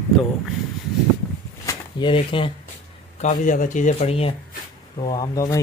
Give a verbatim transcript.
तो ये देखें काफ़ी ज़्यादा चीज़ें पड़ी हैं, तो हम दोनों